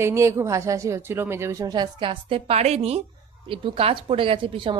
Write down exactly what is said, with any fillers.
এই নিয়ে খুব হাসাহাসি হচ্ছিল। মেজো পিসমশাই আজকে আসতে পারেনি, একটু কাজ পড়ে গেছে পিসমশাই